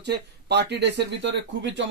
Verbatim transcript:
হচ্ছে পার্টি ড্রেসের ভিতরে খুবই